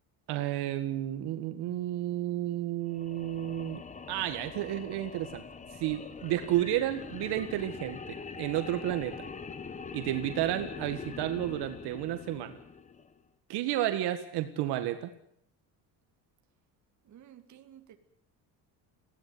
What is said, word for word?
Em, mm, mm, mm. Ah, ya, este es, es interesante. Si descubrieran vida inteligente en otro planeta y te invitaran a visitarlo durante una semana, ¿qué llevarías en tu maleta? Mm, qué inte-